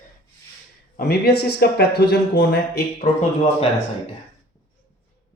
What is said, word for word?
Amoebiasis का pathogen कौन है? एक प्रोटोजोआ पैरासाइट है।